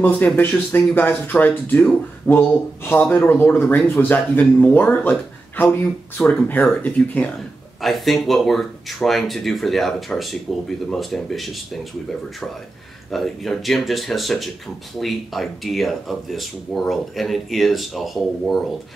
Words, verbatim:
most ambitious thing you guys have tried to do? Will Hobbit or Lord of the Rings, was that even more? Like, how do you sort of compare it, if you can? I think what we're trying to do for the Avatar sequel will be the most ambitious things we've ever tried. Uh, you know, Jim just has such a complete idea of this world, and it is a whole world.